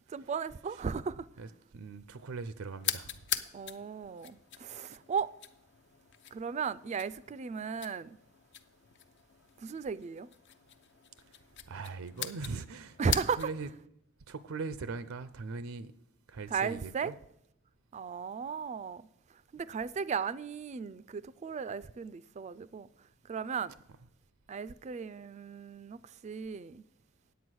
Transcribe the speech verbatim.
좀 뻔했어? 음, 초콜릿이 들어갑니다. 오. 어? 그러면 이 아이스크림은 무슨 색이에요? 아 이거는 초콜릿이 초콜릿이 들어가니까 당연히 갈색이겠고. 갈색? 어. 근데 갈색이 아닌 그 초콜릿 아이스크림도 있어가지고 그러면 아이스크림 혹시